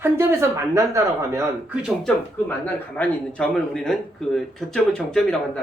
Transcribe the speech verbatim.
한 점에서 만난다라고 하면 그 정점, 그 만난 가만히 있는 점을 우리는 그 교점을 정점이라고 한다.